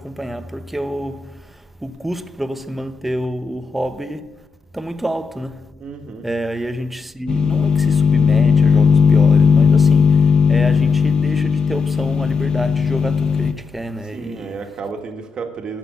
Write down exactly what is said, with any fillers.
acompanhar, porque o, o custo para você manter o, o hobby tá muito alto, né? Uhum. É, aí a gente se, não é que se submete a jogos piores, mas assim, é, a gente deixa de ter a opção, a liberdade de jogar tudo que a gente quer, né? Sim, e... é, acaba tendo que ficar preso